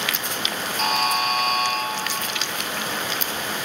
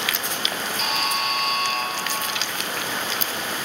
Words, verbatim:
(no speech)